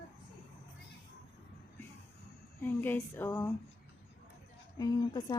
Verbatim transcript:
Ayan guys, oh. Ayan yung kasama.